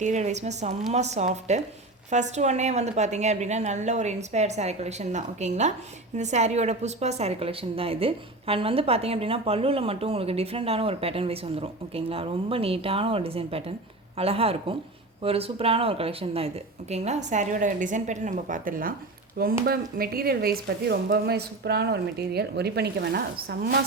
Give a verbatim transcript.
Material வைஸ்மே செம்ம soft. First ஒன்னே வந்து பார்த்திங்க அப்படின்னா நல்ல ஒரு இன்ஸ்பயர்ட் சாரீ கலெக்ஷன் தான். ஓகேங்களா, இந்த சாரியோட புஷ்பா சாரீ கலெக்ஷன் தான் இது. அண்ட் வந்து பார்த்திங்க அப்படின்னா பல்லுவில் மட்டும் உங்களுக்கு டிஃப்ரெண்ட்டான ஒரு பேட்டர்ன் வைஸ் வந்துடும். ஓகேங்களா, ரொம்ப நீட்டான ஒரு டிசைன் பேட்டர்ன், அழகாக இருக்கும். ஒரு சூப்பரான ஒரு கலெக்ஷன் தான் இது. ஓகேங்களா, சாரியோட டிசைன் பேட்டர்ன் நம்ம பார்த்துடலாம். ரொம்ப மெட்டீரியல் வைஸ் பற்றி ரொம்பவுமே சூப்பரான ஒரு மெட்டீரியல், ஒரி பண்ணிக்க வேணாம், செம்ம